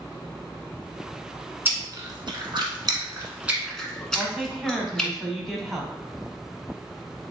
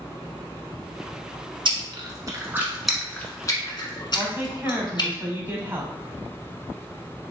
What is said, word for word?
I'll take care of him till you get help.